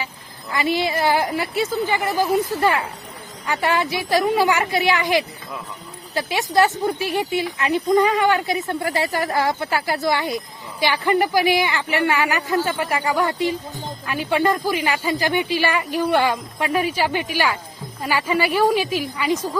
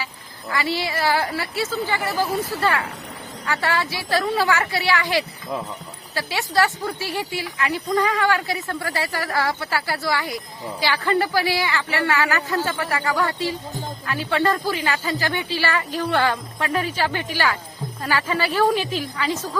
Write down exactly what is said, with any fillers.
आणि नक्कीच तुमच्याकडे बघून सुद्धा आता जे तरुण वारकरी आहेत तर ते सुद्धा स्फूर्ती घेतील आणि पुन्हा हा वारकरी संप्रदायाचा पताका जो आहे ते अखंडपणे आपल्या नाथांचा पताका वाहतील आणि पंढरपुरी नाथांच्या भेटीला घेऊ पंढरीच्या भेटीला नाथांना घेऊन येतील आणि सुख